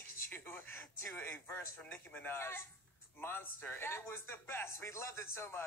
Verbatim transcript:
you to a verse from Nicki Minaj, yes. Monster, yes. and it was the best. We loved it so much.